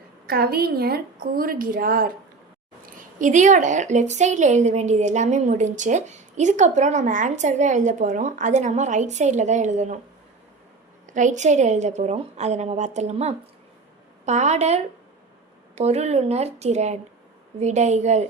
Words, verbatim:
கவிஞர் கூறுகிறார். இதையோட லெஃப்ட் சைடில் எழுத வேண்டியது எல்லாமே முடிஞ்சு. இதுக்கப்புறம் நம்ம ஆன்சர் தான் எழுத போகிறோம். அதை நம்ம ரைட் சைடில் தான் எழுதணும். ரைட் சைடு எழுத போகிறோம். அதை நம்ம பார்த்துடலாமா? பாடல் பொருளுணர் திறன் விடைகள்